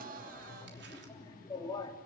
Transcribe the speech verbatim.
For what?